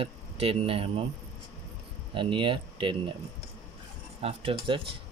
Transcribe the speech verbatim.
ten millimeters and here ten millimeters. After that